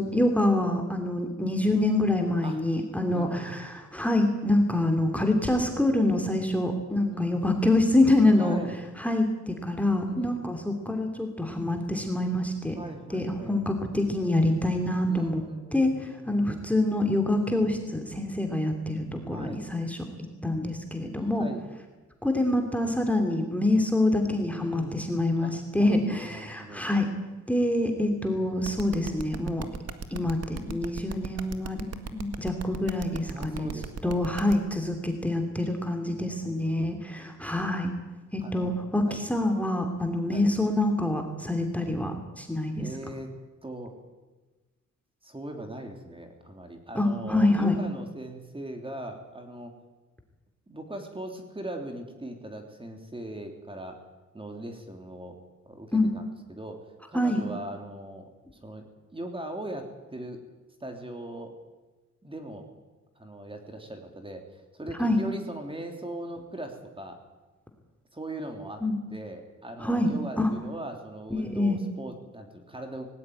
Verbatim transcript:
ヨガはあのにじゅうねんぐらい前にあのはいなんかあのカルチャースクールの最初なんかヨガ教室みたいなのを入ってからなんかそこからちょっとハマってしまいまして、で本格的にやりたいなと思ってあの普通のヨガ教室先生がやってるところに最初行ったんですけれども、そこでまたさらに瞑想だけにハマってしまいましてはいでえっとそうですねもう今ってにじゅうねん弱ぐらいですかね、ずっとはい続けてやってる感じですね。はいえっと脇さんはあの瞑想なんかはされたりはしないですか？えー、っとそういえばないですね、あまり。あのあ、はいはい、ヨガの先生があの僕はスポーツクラブに来ていただく先生からのレッスンを受けてたんですけど、うん、彼女はあのそのヨガをやってるスタジオでもあのやってらっしゃる方で、それで時折その瞑想のクラスとかそういうのもあって、はい、あのヨガっていうのはその運動スポーツなんていう体を